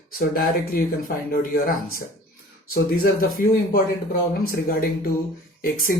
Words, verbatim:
So directly you can find out your answer. So these are the few important problems regarding to X